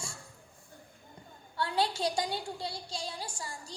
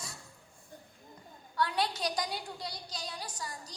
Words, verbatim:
અને ખેતરની તૂટેલી કેરીઓને સાંધી